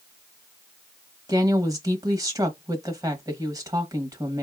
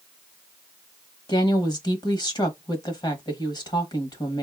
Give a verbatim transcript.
Daniel was deeply struck with the fact that he was talking to a man